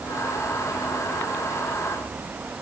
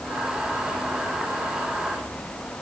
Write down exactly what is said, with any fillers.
(no speech)